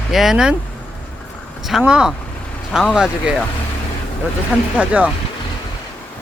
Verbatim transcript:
얘는 장어 장어 가죽이에요. 이것도 산뜻하죠.